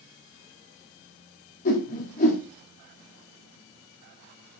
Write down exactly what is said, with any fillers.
(no speech)